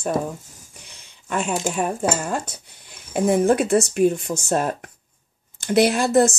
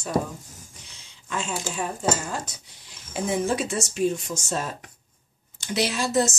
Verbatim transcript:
So I had to have that. And then look at this beautiful set. They had this